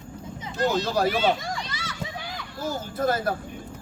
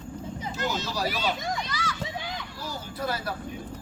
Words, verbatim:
또 이거 봐 이거 봐 또 뭉쳐다닌다